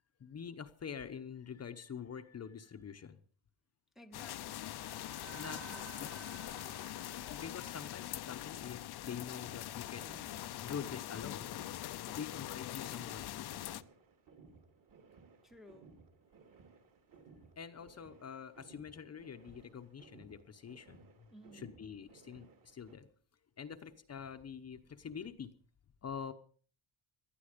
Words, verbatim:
being a fair in regards to workload distribution. Exactly. Not because sometimes the company, if they know that you can do this alone, they provide you some work. True. And also, uh, as you mentioned earlier, the recognition and the appreciation should Mm. be still still there, and the flex, uh, the flexibility of